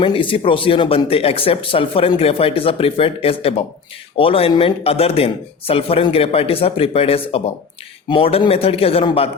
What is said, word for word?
इसी प्रोसीजर में बनते accept sulphur and graphite is are prepared as above. All ointment other than sulphur and graphite is are prepared as above. Modern method की अगर हम बात